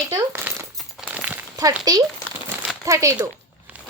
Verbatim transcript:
thirty thirty two